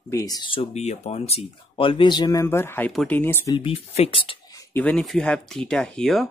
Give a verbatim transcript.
base, so B upon C. Always remember hypotenuse will be fixed. Even if you have theta here,